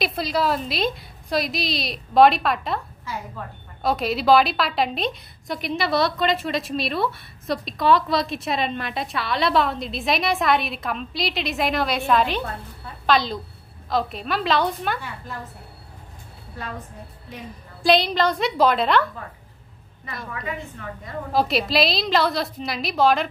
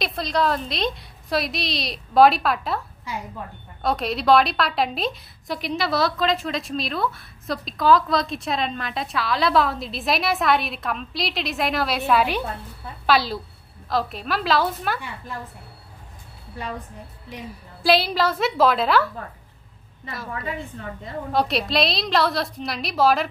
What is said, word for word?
బ్యూటిఫుల్గా ఉంది. సో ఇది బాడీ పార్టా? Body part. ఓకే, ఇది బాడీ పార్ట్ అండి. సో కింద వర్క్ కూడా చూడొచ్చు మీరు. సో పికాక్ వర్క్ ఇచ్చారనమాట, చాలా బాగుంది. డిజైనర్ శారీ ఇది, కంప్లీట్ డిజైనర్ వే శారీ. పళ్ళు okay ma'am. Blouse ma'am? Blouse blouse plain blouse with బార్డరా? Okay, plain blouse వస్తుందండి, బార్డర్